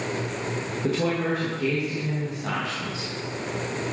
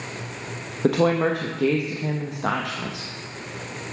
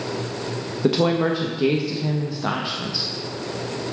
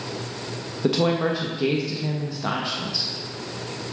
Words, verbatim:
The toy merchant gazed at him in astonishment.